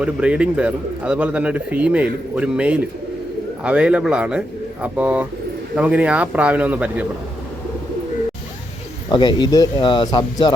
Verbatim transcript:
ഒരു ബ്രീഡിംഗ് പെയറും അതുപോലെ തന്നെ ഒരു ഫീമെയിലും ഒരു മെയിലും അവൈലബിൾ ആണ്. അപ്പോൾ നമുക്കിനി ആ പ്രാവിനെ ഒന്ന് പരിചയപ്പെടാം. ഓക്കെ, ഇത് സബ്ജർ